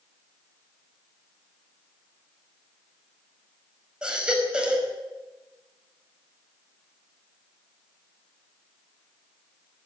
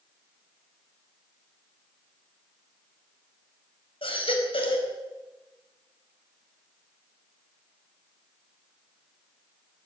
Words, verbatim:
(no speech)